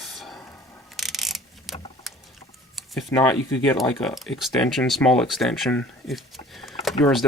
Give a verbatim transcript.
If not, you could get like a extension, small extension, if yours